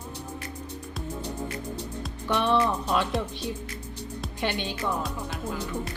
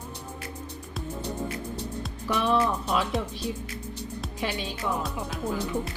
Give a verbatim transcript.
ก็ขอจบคลิปแค่นี้ก่อนขอบคุณทุก